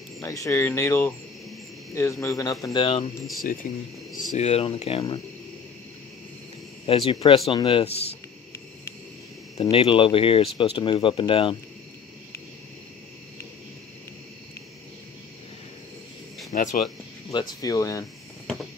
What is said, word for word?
Make sure your needle is moving up and down. Let's see if you can see that on the camera. As you press on this, the needle over here is supposed to move up and down. That's what lets fuel in.